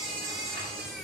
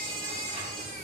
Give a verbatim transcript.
(no speech)